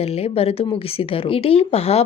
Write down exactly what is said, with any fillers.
ಬರೆದು ಮುಗಿಸಿದರು. ಇಡೀ ಮಹಾ